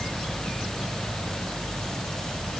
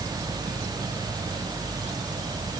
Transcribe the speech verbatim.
(no speech)